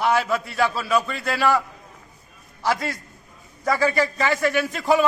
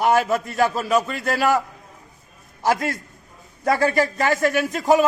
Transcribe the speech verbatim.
भाई भतीजा को नौकरी देना, अति जाकर के गैस एजेंसी खोलवा